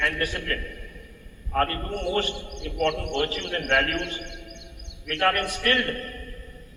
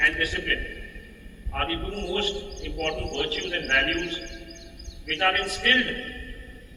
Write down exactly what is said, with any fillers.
and discipline are the two most important virtues and values which are instilled